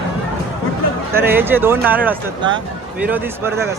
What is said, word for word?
तर हे जे दोन नारळ असतात ना, विरोधी स्पर्धक